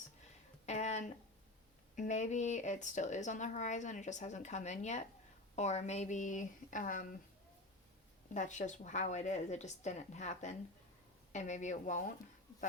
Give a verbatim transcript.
And maybe it still is on the horizon, it just hasn't come in yet. Or maybe um, that's just how it is, it just didn't happen. And maybe it won't.